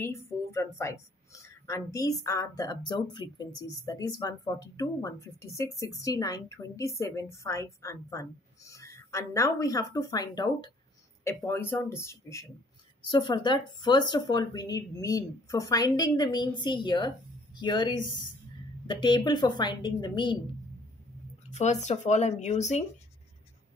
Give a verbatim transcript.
three, four and five. And these are the observed frequencies, that is one forty-two, one fifty-six, sixty-nine, twenty-seven, five and one. And now we have to find out a Poisson distribution. So for that, first of all, we need mean. For finding the mean, see here, here is the table for finding the mean. First of all, I'm using